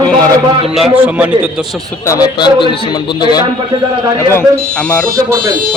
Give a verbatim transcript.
রাহমাতুল্লাহ। সম্মানিত দর্শক শ্রোতা, আমার প্রাণপ্রিয় মুসলমান বন্ধুগণ এবং আমার